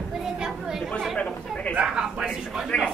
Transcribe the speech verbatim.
Por exemplo, ele Depois você pega, você pega ele, ah, rapaz, pega